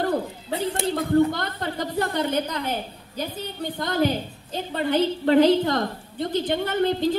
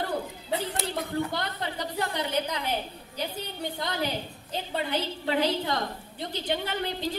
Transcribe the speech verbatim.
बड़ी बड़ी मखलूकात पर कब्जा कर लेता है। जैसे एक मिसाल है, एक बढ़ई बढ़ई था जो कि जंगल में पिंजरे